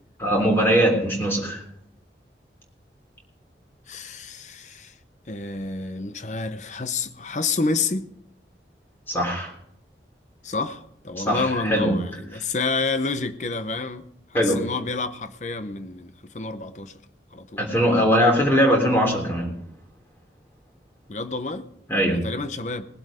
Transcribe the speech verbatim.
آه مباريات مش نسخ. آه مش عارف، حاسه حاسه ميسي. صح. صح؟ طب والله صح، حلو. رندوم يعني، بس هي لوجيك كده فاهم، حاسس ان حلو. هو بيلعب حرفيا من من ألفين وأربعتاشر على طول. ألفين و- هو على فكره لعب ألفين وعشرة كمان. بجد والله. ده ايوه. تقريبا شباب.